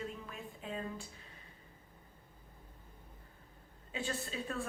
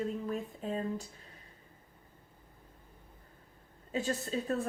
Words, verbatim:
dealing with, and it just it feels